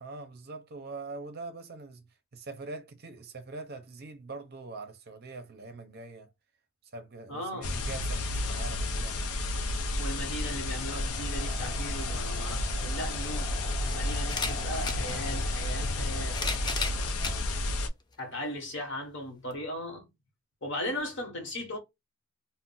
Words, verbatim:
اه بالظبط. و- وده مثلا الس- السفريات كتير، السفريات هتزيد برضو على السعودية في الأيام الجاية بسبب اه، السنين الجاية بسبب كأس العالم وكده. والمدينة اللي بيعملوها الجديدة دي بتاعتين وما لا نور، المدينة دي هتبقى خيال خيال خيال. هتعلي السياحة عندهم بطريقة. وبعدين أصلا أنت نسيته،